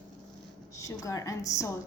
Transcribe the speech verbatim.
sugar and salt.